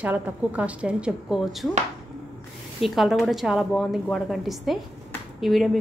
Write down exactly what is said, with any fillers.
చాలా తక్కువ కాస్ట్ అని చెప్పుకోవచ్చు. ఈ కలర్ కూడా చాలా బాగుంది గోడ కంటిస్తే. ఈ వీడియో